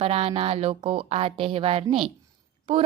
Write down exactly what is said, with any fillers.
પરંપરાના લોકો આ તહેવારને